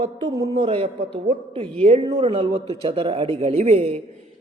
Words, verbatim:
ಮತ್ತು ಮುನ್ನೂರ ಎಪ್ಪತ್ತು ಒಟ್ಟು ಏಳ್ನೂರ ನಲವತ್ತು ಚದರ ಅಡಿಗಳಿವೆ.